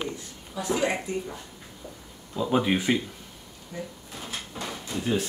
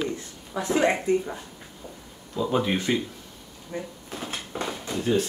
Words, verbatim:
days. I'm still active lah. What What do you feed? Okay. Is it